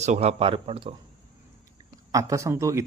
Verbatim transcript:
सोहळा पार पडतो. आता सांगतो